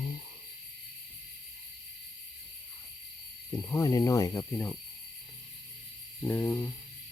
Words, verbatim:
เป็นห้อยน้อยๆครับพี่น้องหนึ่ง